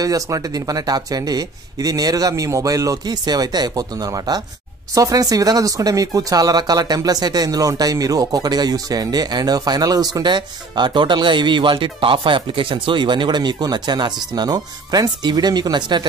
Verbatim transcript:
Save చేసుకున్నట్టు దీనిపైన tap చేయండి. ఇది నేరుగా మీ మొబైల్లోకి సేవ్ అయితే అయిపోతుంది అనమాట. సో ఫ్రెండ్స్, ఈ విధంగా చూసుకుంటే మీకు చాలా రకాల టెంప్లెట్స్ అయితే ఇందులో ఉంటాయి. మీరు ఒక్కొక్కటిగా యూస్ చేయండి. అండ్ ఫైనల్గా చూసుకుంటే టోటల్గా ఇవి ఇవాళ టాప్ ఫైవ్ అప్లికేషన్స్. ఇవన్నీ కూడా మీకు నచ్చాయని ఆశిస్తున్నాను. ఫ్రెండ్స్, ఈ వీడియో మీకు నచ్చినట్లయితే